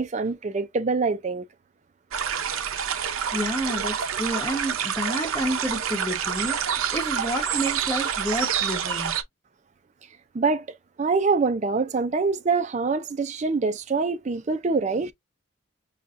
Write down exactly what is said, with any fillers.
unpredictable, I think. Yeah, that's true. And that unpredictability is what makes life worth living. But I have one doubt. Sometimes the hardest decision destroy people too, right?